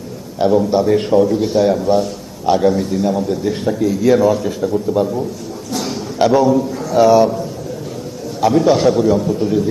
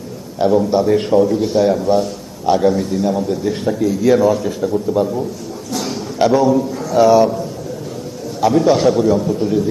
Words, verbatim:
এবং তাদের সহযোগিতায় আমরা আগামী দিনে আমাদের দেশটাকে এগিয়ে নেওয়ার চেষ্টা করতে পারব। এবং আমি তো আশা করি অন্তত যে